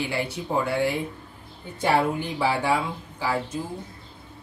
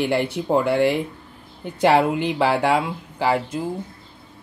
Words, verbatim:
इलायची पाउडर है, चारोली, बादाम, काजू,